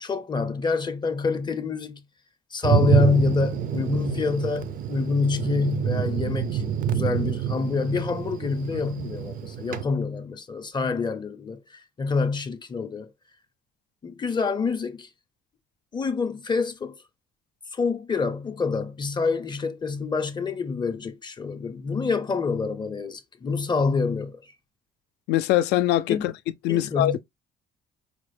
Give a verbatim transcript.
Çok nadir. Gerçekten kaliteli müzik sağlayan ya da uygun fiyata uygun içki veya yemek, güzel bir hamburger bir hamburgeri bile yapmıyorlar mesela. Yapamıyorlar mesela sahil yerlerinde. Ne kadar çirkin oluyor. Güzel müzik, uygun fast food, soğuk bira. Bu kadar. Bir sahil işletmesinin başka ne gibi verecek bir şey olabilir? Bunu yapamıyorlar ama ne yazık ki. Bunu sağlayamıyorlar. Mesela seninle Akyaka'da gittiğimiz sahil